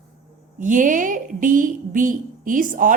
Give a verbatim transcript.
A D B is